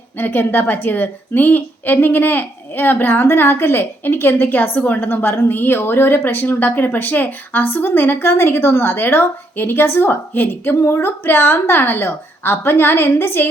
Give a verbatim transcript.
നിനക്ക് എന്താ പറ്റിയത്? നീ എന്നിങ്ങനെ ഭ്രാന്തനാക്കല്ലേ, എനിക്ക് എന്തൊക്കെ അസുഖം ഉണ്ടെന്നും പറഞ്ഞ് നീ ഓരോരോ പ്രശ്നങ്ങൾ ഉണ്ടാക്കണേ. പക്ഷേ അസുഖം നിനക്കാന്ന് എനിക്ക് തോന്നുന്നു. അതേടോ, എനിക്ക് അസുഖം, എനിക്ക് മുഴു ഭ്രാന്താണല്ലോ. അപ്പം ഞാൻ എന്ത് ചെയ്യും?